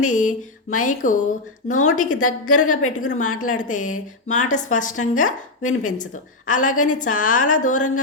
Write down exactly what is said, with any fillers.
Mic నోటికి దగ్గరగా పెట్టుకుని మాట్లాడితే మాట స్పష్టంగా వినిపించదు. అలాగని చాలా దూరంగా